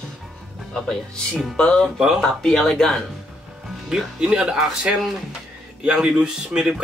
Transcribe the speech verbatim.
apa ya, simple, simple. tapi elegan. Ini ada aksen yang didus mirip